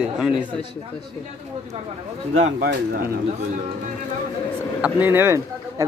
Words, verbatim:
আমি নিচ্ছি যান বাইরে যান, আমি চলে যাবো। আপনি নেবেন?